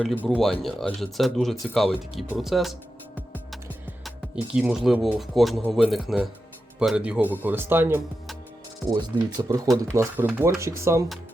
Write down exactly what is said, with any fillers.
калібрування, адже це дуже цікавий такий процес, який, можливо, в кожного виникне перед його використанням. Ось, дивіться, приходить у нас приборчик сам,